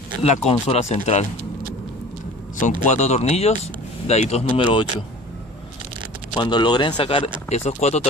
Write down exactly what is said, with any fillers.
la consola central. Son cuatro tornillos de Aitos número ocho. Cuando logren sacar esos cuatro